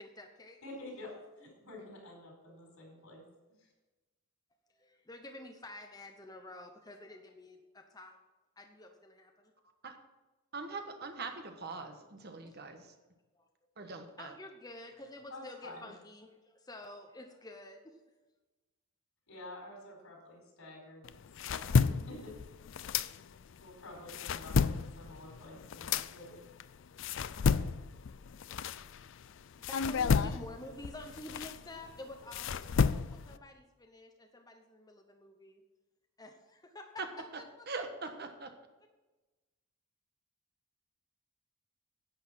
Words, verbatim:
decade. Yep, we're gonna end up in the same place. They're giving me five ads in a row because they didn't give me up top. I knew that was gonna happen. I, I'm happy. I'm happy to pause until you guys are done with that. Oh, you're good because it would still get funky, so it's good. Yeah, ours are probably staggered. We'll probably end up in a similar place. Umbrella. More movies on T V and stuff. It was awesome. When somebody's finished and somebody's in the middle of the movie.